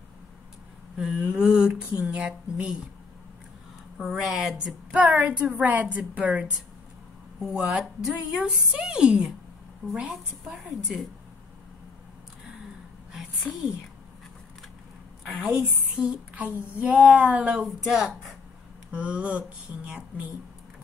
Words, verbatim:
looking at me. Red bird, red bird, what do you see? Red bird. Let's see. I see a yellow duck looking at me.